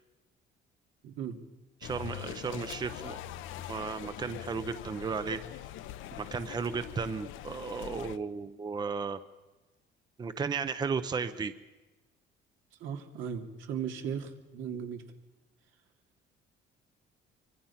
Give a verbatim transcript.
شرم شرم الشيخ مكان حلو جدا بيقول عليه، مكان حلو جدا ومكان يعني حلو تصيف بيه. صح، ايوه شرم الشيخ مكان جميل.